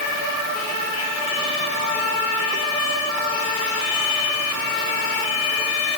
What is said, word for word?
(no speech)